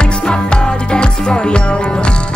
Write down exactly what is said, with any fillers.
Fix my body, dance for you.